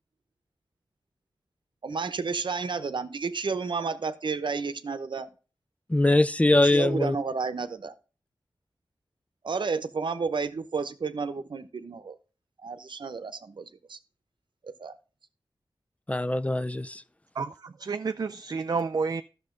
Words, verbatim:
من که بهش رأی ندادم دیگه. کیا به محمد بختیاری رأی یک ندادن؟ مرسی آیه کیا بودن آقا رأی ندادن؟ آره اتفاقا با وحید لوف بازی کنید منو بکنید بیرون آقا، ارزش نداره اصلا بازی واسه. بفرمایید. فرهاد مجلسی. آقا تو این تو سینا موین